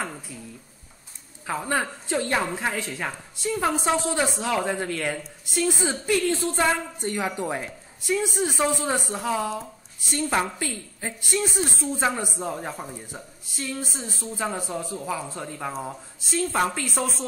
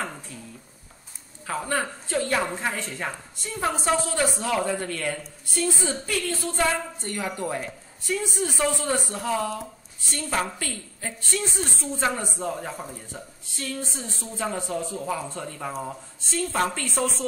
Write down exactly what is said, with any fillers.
抗体。好，那就一样，我们看 A 选项，心房收缩的时候，在这边，心室必定舒张，这句话对。心室收缩的时候，心房必哎，心室舒张的时候要换个颜色，心室舒张的时候是我画红色的地方哦，心房必收缩。